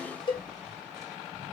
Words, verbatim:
(no speech)